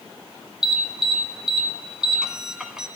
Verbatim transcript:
(no speech)